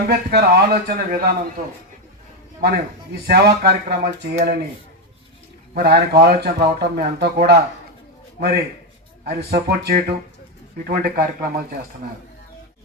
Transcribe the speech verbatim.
అంబేద్కర్ ఆలోచన విధానంతో మనం ఈ సేవా కార్యక్రమాలు చేయాలని మరి ఆయనకు ఆలోచన రావటం మేమంతా కూడా మరి ఆయన సపోర్ట్ చేయటం ఇటువంటి కార్యక్రమాలు చేస్తున్నారు.